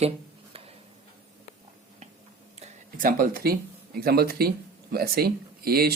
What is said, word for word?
Okay. Example three. Example three वैसे ही a is